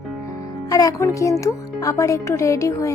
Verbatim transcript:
আর এখন কিন্তু আবার একটু রেডি হয়ে